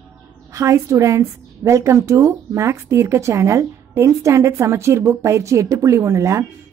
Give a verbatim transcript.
Hi students, welcome to Max Theerka channel. tenth standard Samachir book பயிற்சி எட்டு புள்ளி ஒன்று ல